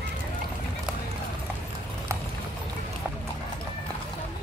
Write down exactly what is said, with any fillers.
(no speech)